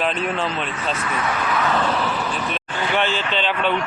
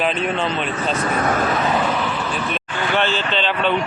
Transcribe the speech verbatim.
ગાડીઓ ના મળી ખાસ કરીને એટલે ગાડી અત્યારે આપણે